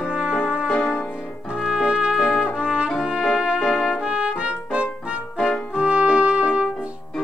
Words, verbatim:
(no speech)